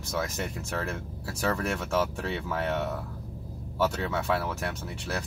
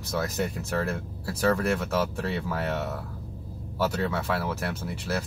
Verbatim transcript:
So I stayed conservative conservative with all three of my uh all three of my final attempts on each lift.